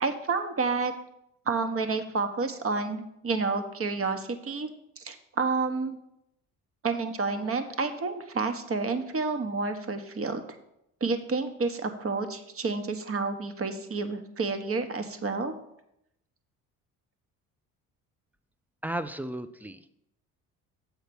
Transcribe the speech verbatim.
I found that um, when I focus on, you know, curiosity um, and enjoyment, I learn faster and feel more fulfilled. Do you think this approach changes how we perceive failure as well? Absolutely.